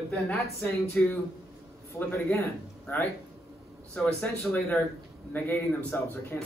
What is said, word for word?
But then that's saying to flip it again, right? So essentially they're negating themselves or canceling.